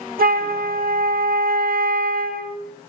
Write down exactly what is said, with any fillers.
(no speech)